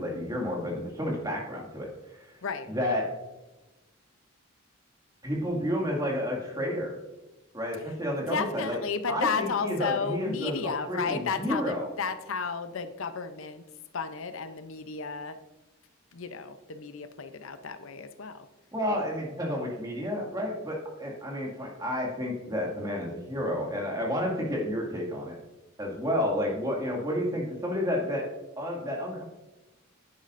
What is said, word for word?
let you hear more, but there's so much background to it. Right. That people view him as like a, a traitor. Right, especially on the government side. Definitely, like, but that's also a, media, right? That's hero. how the that's how the government spun it, and the media, you know, the media played it out that way as well. Well, I mean, it depends on which media, right? But I mean, I think that the man is a hero, and I wanted to get your take on it as well. Like, what you know, what do you think? Somebody that that un, that un,